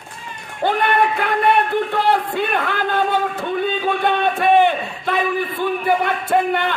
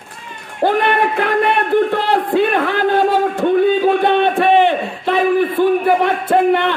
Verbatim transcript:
ওনার কানে দুটো সিরহা নামক ঠুলি গোজা আছে, তাই উনি শুনতে পাচ্ছেন না।